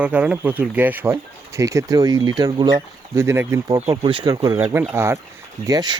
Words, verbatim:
কারণে প্রচুর গ্যাস হয়। সেই ক্ষেত্রে ওই লিটারগুলো দুই দিন একদিন পর পর পরিষ্কার করে রাখবেন। আর গ্যাস